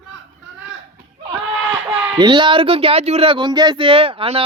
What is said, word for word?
எல்லாருக்கும் கேட்ச் விடுறா கொங்கேசு. ஆனா